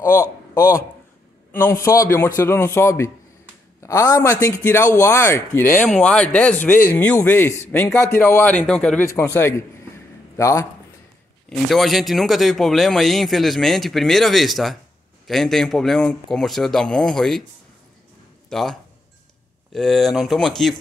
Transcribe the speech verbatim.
Ó, ó. Não sobe, o amortecedor não sobe. Ah, mas tem que tirar o ar. Tiremos o ar dez vezes, mil vezes. Vem cá tirar o ar então, quero ver se consegue. Tá? Então a gente nunca teve problema aí, infelizmente. Primeira vez, tá? Que a gente tem um problema com o amortecedor da Monro aí. Tá? É, não estamos aqui